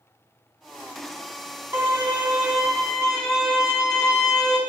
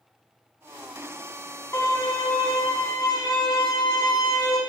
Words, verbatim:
(no speech)